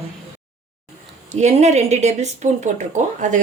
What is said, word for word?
எண்ணெய் ரெண்டு table spoon போட்டிருக்கோம். அது